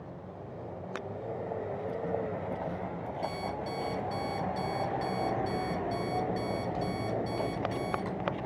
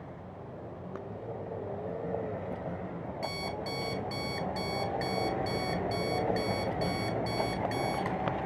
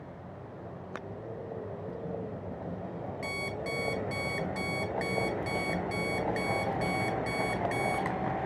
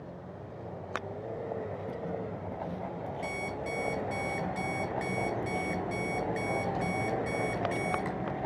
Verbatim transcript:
(no speech)